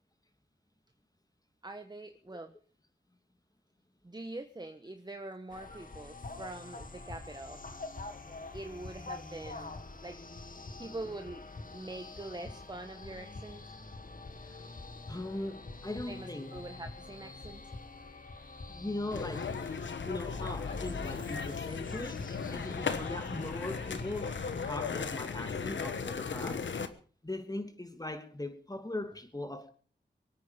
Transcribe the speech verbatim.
Are they, well, do you think if there were more people from the capital, it would have been like people would make less fun of your accent? Um, I don't Famous think. people would have the same accent? You know, like, you know, uh, in like in the century, I think it's one that more people talk with my accent of Bogota. They think it's like the popular people of